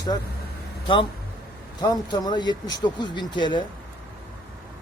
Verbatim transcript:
Tam tam tamına yetmiş dokuz bin T L.